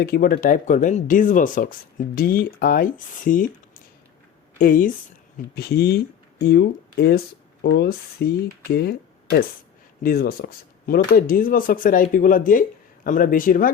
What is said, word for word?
কিবোর্ডে টাইপ করবেন ডিসভসক্স, D I C H V U S O C K S, ডিসভসক্স। মূলত ডিসভসক্সের আইপিগুলো দিয়েই আমরা বেশিরভাগ